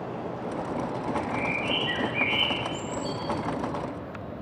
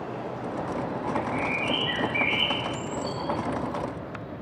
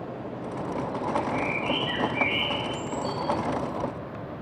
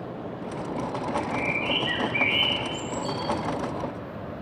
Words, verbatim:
(no speech)